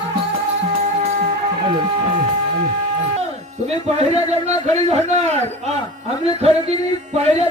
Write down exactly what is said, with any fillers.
तुम्ही पायऱ्या करणार खरी जाणार आम्ही खरेदी पायऱ्या